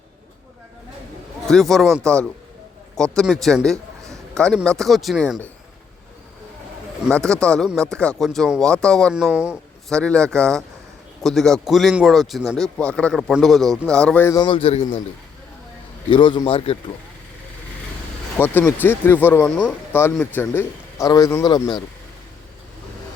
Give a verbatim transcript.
Three four one తాలు కొత్త మిర్చి అండి, కానీ మెతక వచ్చినాయండి. మెతక తాలు మెతక కొంచెం వాతావరణం సరిలేక కొద్దిగా కూలింగ్ కూడా వచ్చిందండి. అక్కడక్కడ పండుగ జరుగుతుంది. అరవై ఐదు వందలు జరిగిందండి ఈరోజు మార్కెట్లో. కొత్త మిర్చి త్రీ ఫోర్ వన్ తాలు మిర్చి అండి, అరవై ఐదు వందలు అమ్మారు.